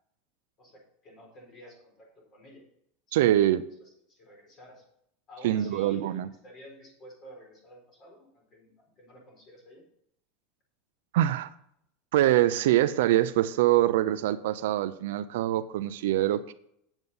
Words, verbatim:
o sea, que no tendrías contacto con ella, Sí, o sea, si, si regresaras. Aún sin duda así, alguna. ¿estarías dispuesto a regresar al pasado, aunque, aunque no la conocieras a ella? Ah, Pues sí, estaría dispuesto a regresar al pasado. Al fin y al cabo, considero que